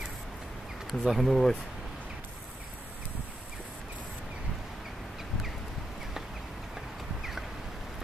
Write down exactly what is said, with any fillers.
загнулась.